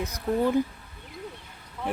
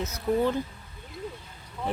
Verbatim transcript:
School.